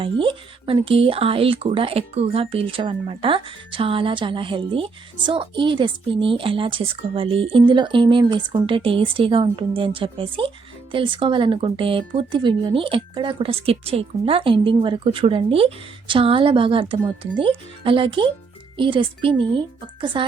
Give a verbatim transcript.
మనకి ఆయిల్ కూడా ఎక్కువగా పీల్చవన్నమాట. చాలా చాలా హెల్దీ. సో ఈ రెసిపీని ఎలా చేసుకోవాలి, ఇందులో ఏమేమి వేసుకుంటే టేస్టీగా ఉంటుంది అని చెప్పేసి తెలుసుకోవాలనుకుంటే పూర్తి వీడియోని ఎక్కడా కూడా స్కిప్ చేయకుండా ఎండింగ్ వరకు చూడండి. చాలా బాగా అర్థమవుతుంది. అలాగే ఈ రెసిపీని ఒక్కసారి